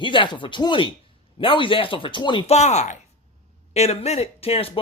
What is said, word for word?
He's asking for twenty. Now he's asking for twenty-five. In a minute, Terrence